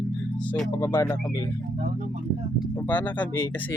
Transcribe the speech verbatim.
So pababa na kami. Pababa na kami kasi